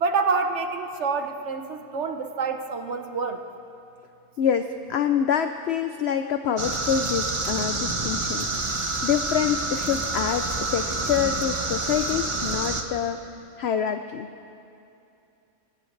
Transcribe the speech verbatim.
But about making sure differences don't decide someone's worth. Yes, and that feels like a powerful dis- uh, distinction. Difference should add texture to society, not uh, hierarchy.